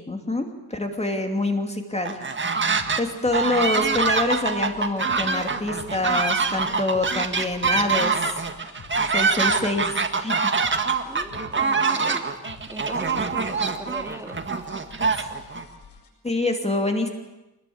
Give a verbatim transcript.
Ujú, pero fue muy musical. Pues todos los peleadores salían como con artistas, cantó también Hades seiscientos sesenta y seis. Sí, estuvo buenísimo.